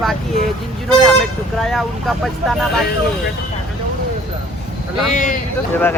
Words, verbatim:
बाकी है, जिन जिन्होंने हमें ठुकराया उनका पछताना बाकी है।